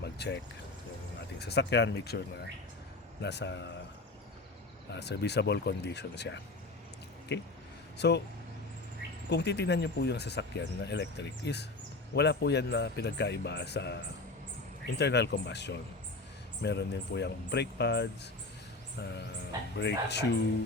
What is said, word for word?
mag-check yung ating sasakyan, make sure na nasa uh, serviceable condition siya. Okay? So, kung titingnan nyo po yung sasakyan na electric is wala po yan na pinagkaiba sa internal combustion. Meron din po yung brake pads, uh, brake shoe,